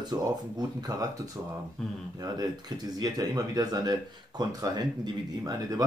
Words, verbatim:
dazu auf, einen guten Charakter zu haben. Mhm. Ja, der kritisiert ja immer wieder seine Kontrahenten, die mit ihm eine Debatte